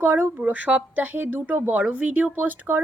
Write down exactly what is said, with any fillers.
করো, সপ্তাহে দুটো বড় ভিডিও পোস্ট করো।